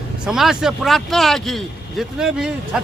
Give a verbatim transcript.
समाज से प्रार्थना है कि जितने भी